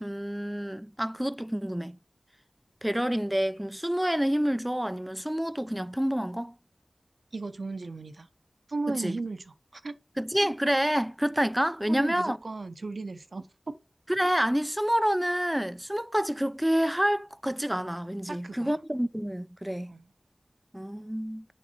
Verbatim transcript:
음, 아, 그것도 궁금해. 배럴인데, 그럼 스무에는 힘을 줘? 아니면 스무도 그냥 평범한 거? 이거 좋은 질문이다. 후무에는 그치? 힘을 줘. 그치? 그래. 그렇다니까? 후무는 왜냐면, 무조건 졸리댔어. 그래. 아니, 스무로는, 스무까지 그렇게 할 것 같지가 않아. 딱 왠지. 그거 그거야. 정도는, 그래. 어. 음.